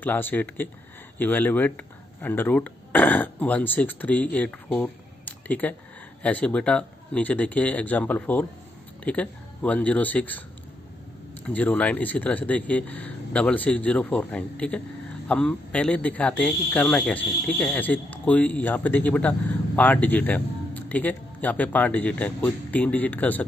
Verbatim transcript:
Class eight के evaluate under root one six three eight four, ठीक है। ऐसे बेटा नीचे देखिए एग्जाम्पल फोर, ठीक है, one zero six zero nine, इसी तरह से देखिए double six zero four nine, ठीक है। हम पहले दिखाते हैं कि करना कैसे, ठीक है। ऐसे कोई यहाँ पे देखिए बेटा पाँच डिजिट है, ठीक है, यहाँ पे पाँच डिजिट है, कोई तीन डिजिट कर सकते